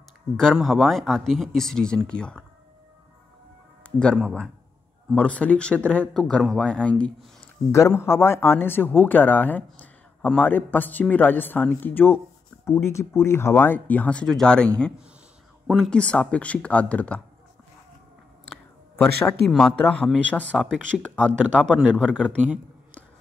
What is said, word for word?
गर्म हवाएं आती हैं इस रीजन की ओर, गर्म हवाएं, मरुस्थलीय क्षेत्र है तो गर्म हवाएं आएंगी। गर्म हवाएं आने से हो क्या रहा है, हमारे पश्चिमी राजस्थान की जो पूरी की पूरी हवाएं यहाँ से जो जा रही हैं उनकी सापेक्षिक आर्द्रता, वर्षा की मात्रा हमेशा सापेक्षिक आर्द्रता पर निर्भर करती हैं।